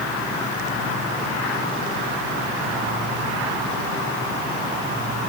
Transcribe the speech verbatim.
(no speech)